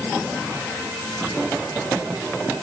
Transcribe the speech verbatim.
(no speech)